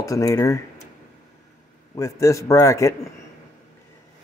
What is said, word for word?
alternator with this bracket